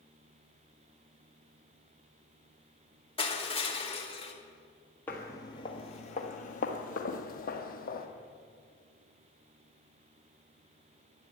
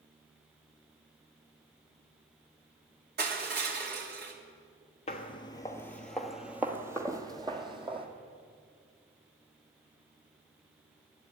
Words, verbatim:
(no speech)